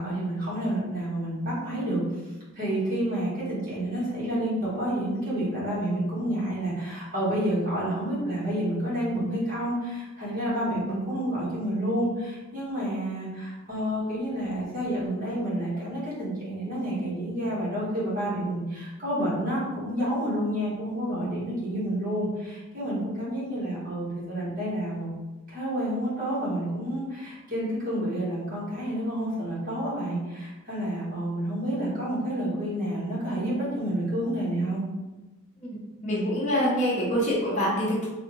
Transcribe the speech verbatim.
thì mình không thể nào nào mà mình bắt máy được. Thì khi mà cái tình trạng này nó xảy ra liên tục á, dẫn đến cái việc là ba mẹ mình cũng ngại là, ờ, bây giờ gọi là hổng biết là bây giờ mình có đang bận hay không, thành ra là ba mẹ mình cũng hông gọi cho mình luôn. Nhưng mà, ờ, kiểu như là, sao dạo gần đây mình lại cảm thấy cái tình trạng này nó ngày càng diễn ra và đôi khi mà ba mẹ mình có bệnh á, cũng giấu mình luôn nha, cũng hông có gọi điện nói chuyện với mình luôn. Cái mình cũng cảm giác như là, ừ, thực sự là đây là một cái thói quen hông có tốt và mình cũng trên cái cương vị là con cái thì nó cũng hông thật là tốt á bạn. Nên là, ờ, mình hông biết là có một cái lời khuyên nào nó có thể giúp ích cho mình về cái vấn đề này hông? Ừm, mình cũng, a, nghe cái câu chuyện của bạn thì thực